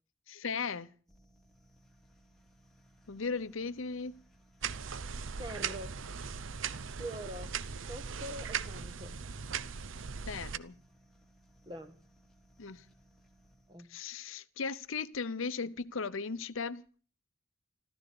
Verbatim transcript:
Fe. Ovvero ripetimi. Ferro. Fiore. Fosforo e santo. Ferro. Bravo. Mm. Oh. Chi ha scritto invece Il Piccolo Principe?